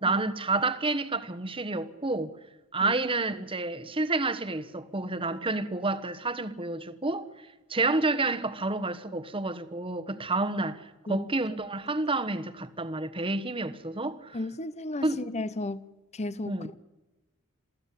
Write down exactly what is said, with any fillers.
나는 자다 깨니까 병실이었고, 응. 아이는 이제 신생아실에 있었고, 그래서 남편이 보고 왔더니 사진 보여주고, 제왕절개하니까 바로 갈 수가 없어가지고, 그 다음날 걷기 응. 운동을 한 다음에 이제 갔단 말이야. 배에 힘이 없어서. 그럼 그, 신생아실에서 계속 그 응.